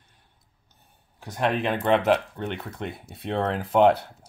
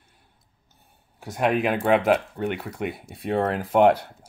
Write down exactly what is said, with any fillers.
Because how are you going to grab that really quickly if you're in a fight?